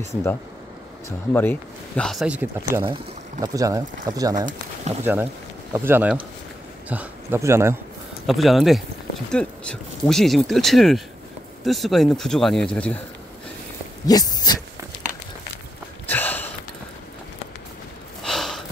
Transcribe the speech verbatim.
있습니다. 자, 한 마리. 야, 사이즈 나쁘지 않아요? 나쁘지 않아요? 나쁘지 않아요? 나쁘지 않아요? 나쁘지 않아요? 자, 나쁘지 않아요? 나쁘지 않은데 지금 뜰, 옷이 지금 뜰채를 뜰 수가 있는 구조가 아니에요. 제가 지금. 예스!